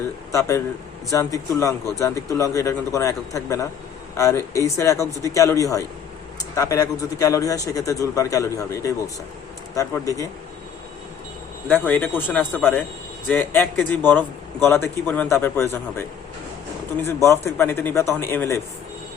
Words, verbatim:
তাপের যান্ত্রিক তুল্যাঙ্ক যান্ত্রিক তুল্যাঙ্ক এটার কিন্তু কোনো একক থাকবে না। আর এইচ এর একক যদি ক্যালোরি হয়, তাপের একক যদি ক্যালোরি হয় সেক্ষেত্রে জুল পার ক্যালোরি হবে, এটাই বলছে। তারপর দেখি, দেখো এটা কোশ্চেন আসতে পারে যে এক কেজি বরফ গলাতে কি পরিমাণ তাপের প্রয়োজন হবে। তুমি যদি বরফ থেকে পানিতে নিবা তখন এম এল এফ